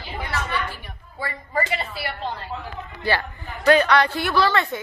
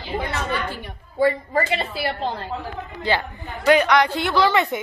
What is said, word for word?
We're not waking up. We're we're gonna stay up all night. Yeah. Wait, uh, can you blur my face?